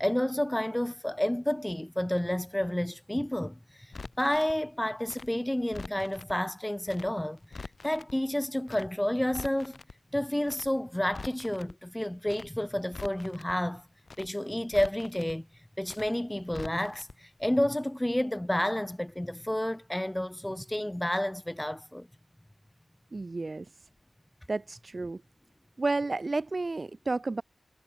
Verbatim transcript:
and also kind of empathy for the less privileged people by participating in kind of fastings and all that teaches to control yourself, to feel so gratitude, to feel grateful for the food you have, which you eat every day, which many people lacks, and also to create the balance between the food and also staying balanced without food. Yes, that's true. Well, let me talk about